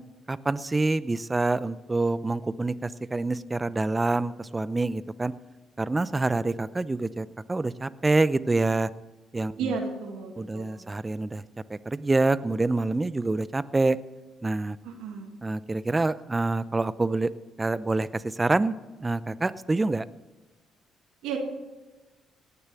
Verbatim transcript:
kapan sih bisa untuk mengkomunikasikan ini secara dalam ke suami gitu kan? Karena sehari-hari Kakak juga ca Kakak udah capek gitu ya, yang Iya betul udah betul. seharian udah capek kerja, kemudian malamnya juga udah capek. Nah, Mhm. eee, kira-kira, eee, kalau aku boleh eee, boleh kasih saran, eee, Kakak setuju nggak? Iya.